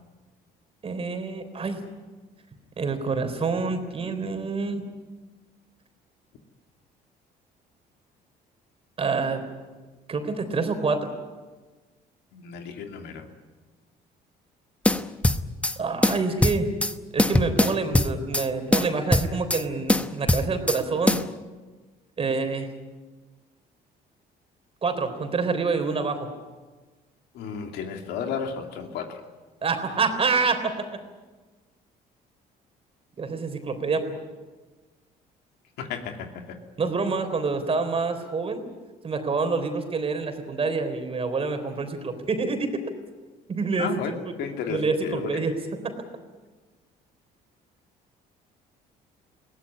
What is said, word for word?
Eh, ay, el corazón tiene ah, creo que entre tres o cuatro. Elige un número. Ay, es que, es que me pongo la, me pongo la imagen así como que en, en la cabeza del corazón. Eh, cuatro, con tres arriba y uno abajo. Mm, tienes toda la razón, son cuatro. Gracias, enciclopedia. No es broma, cuando estaba más joven se me acabaron los libros que leer en la secundaria y mi abuela me compró enciclopedias. Leía ah, bueno, qué interesante. Leía enciclopedias.